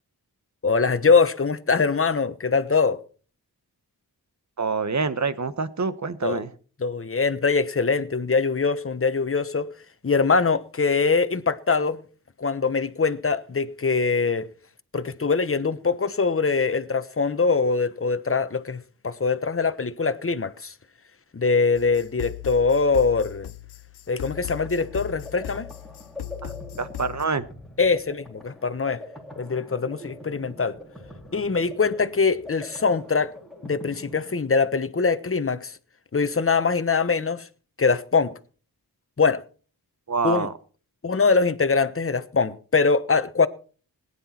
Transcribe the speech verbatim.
Hola Josh, ¿cómo estás, hermano? ¿Qué tal todo? Oh, bien, Rey, ¿cómo estás tú? Todo, Cuéntame. todo bien, Rey, excelente. Un día lluvioso, un día lluvioso. Y hermano, quedé impactado cuando me di cuenta de que, porque estuve leyendo un poco sobre el trasfondo o, de- o detrás, lo que pasó detrás de la película Clímax, de, del director. eh, ¿Cómo es que se llama el director? Refréscame. Gaspar Noé. Ese mismo, Gaspar Noé, el director de música experimental. Y me di cuenta que el soundtrack de principio a fin de la película de Clímax lo hizo nada más y nada menos que Daft Punk. Bueno, un, Wow. uno de los integrantes de Daft Punk. Pero, ah, cua-